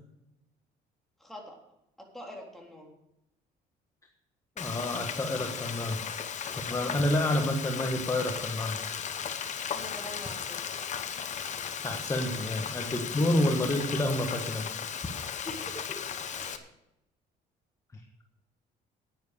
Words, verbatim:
خطأ، الطائر الطنان. آه الطائر الطنان. طبعا أنا لا أعلم مثلا ما هي الطائرة الطنان. أحسنت، يعني الدكتور والمريض كلاهما فاشلان.